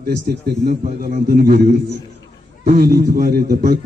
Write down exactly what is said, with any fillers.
desteklerinden faydalandığını görüyoruz. Bu yıl itibariyle de